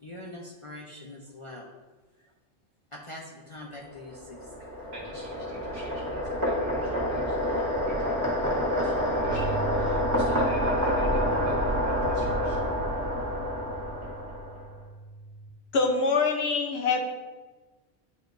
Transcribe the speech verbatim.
You're an inspiration as well. I pass the time back to you, Sis. Thank you so much. Good morning. Happy